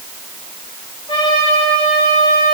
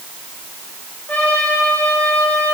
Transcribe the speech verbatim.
(no speech)